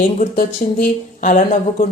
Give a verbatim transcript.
ఏం గుర్తొచ్చింది అలా నవ్వుకుంటూ